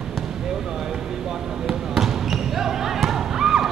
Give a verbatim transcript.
เร็วหน่อยรีบอลเร็วหน่อย